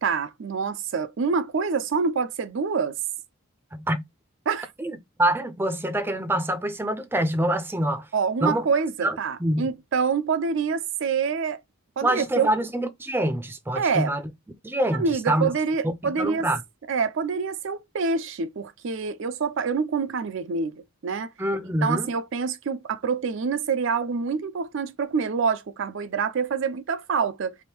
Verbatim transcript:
Tá, nossa, uma coisa só não pode ser duas? Ah, você tá querendo passar por cima do teste. Vamos assim, ó. Ó, uma Vamos. coisa, tá. Então poderia ser. Poderia Pode ter ser. vários ingredientes, pode ter É, vários ingredientes, amiga, tá? Mas poderia, vou picando o poderia, prato. é, poderia ser o peixe, porque eu sou, apa- eu não como carne vermelha, né? Então, assim, Uhum. eu penso que o- a proteína seria algo muito importante para comer. Lógico, o carboidrato ia fazer muita falta.